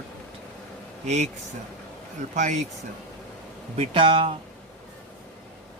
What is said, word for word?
x, alpha x, beta